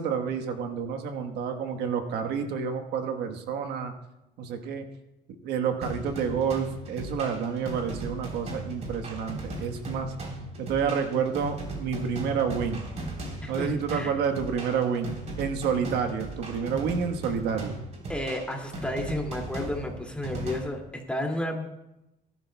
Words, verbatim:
otra risa cuando uno se montaba como que en los carritos, íbamos cuatro personas, no sé qué, de los carritos de golf, eso la verdad a mí me pareció una cosa impresionante. Es más, yo todavía recuerdo mi primera win. No sé si tú te acuerdas de tu primera win en solitario, tu primera win en solitario. Eh, asustadísimo, me acuerdo, me puse nervioso. Estaba en una